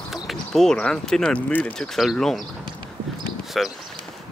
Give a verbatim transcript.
fucking bored, man. Didn't know moving took so long. So